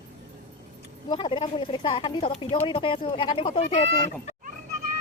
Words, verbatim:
দু খানাতে কাম কৰি আছো দেখছা, খান্দি তহঁতক ভিডিঅ' কৰি ৰখাই আছো, একান্দি ফটো উঠাই আছো।